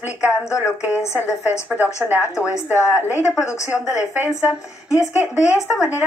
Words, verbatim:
explicando lo que es el Defense Production Act o esta ley de producción de defensa, y es que de esta manera